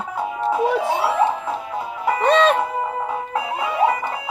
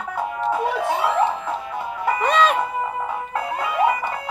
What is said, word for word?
What?